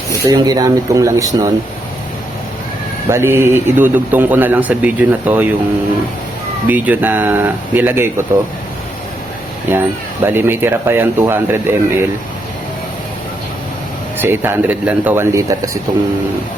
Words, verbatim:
Ito yung ginamit kong langis nun. Bali, idudugtong ko na lang sa video na to yung video na nilagay ko to. Yan. Bali, may tira pa yan two hundred milliliters. Kasi eight hundred lang to, one liter. Kasi itong